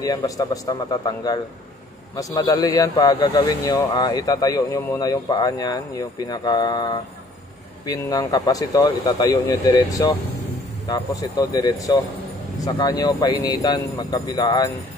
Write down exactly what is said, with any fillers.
Yan basta-basta matatanggal. Mas madali yan pa gagawin nyo, uh, itatayo nyo muna yung paa nyan, yung pinaka pin ng kapasitor, itatayo nyo diretso. Tapos ito diretso. Saka nyo painitan, magkabilaan.